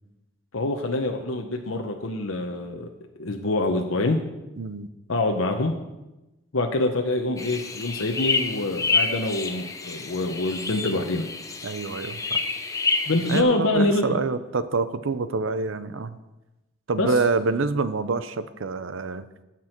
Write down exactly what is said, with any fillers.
فهو خلاني اروح لهم البيت مره كل آه، اسبوع او اسبوعين، مم. اقعد معاهم. وبعد كده فجاه يقوم ايه، يقوم سايبني وقاعد انا و- و- والبنت لوحدينا. ايوه ايوه صح. بنت ايوه نقعد ده بقى بيحصل، نرغي. ايوه بتاعت خطوبة طبيعية يعني اه. طب بس آه، بالنسبة لموضوع الشبكة،